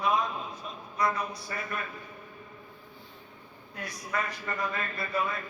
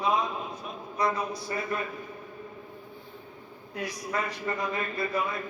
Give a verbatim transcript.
Pan na u siebie i śmierć go na nęgę daleko.